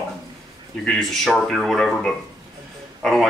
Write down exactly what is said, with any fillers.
You could use a Sharpie or whatever, but I don't like